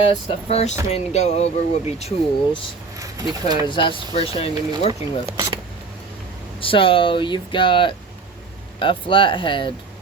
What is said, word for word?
Yes, the first thing to go over will be tools, because that's the first thing I'm going to be working with. So, you've got a flathead.